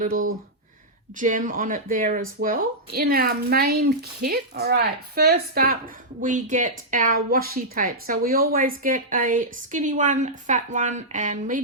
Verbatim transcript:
little gem on it there as well. In our main kit, all right, first up we get our washi tape. So we always get a skinny one, fat one and medium